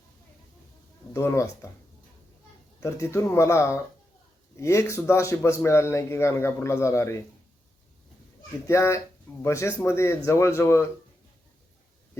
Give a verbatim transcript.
दोन वाजता. तर तिथून मला एक सुद्धा अशी बस मिळाली नाही की गाणगापूरला जाणार आहे, की त्या बसेसमध्ये जवळजवळ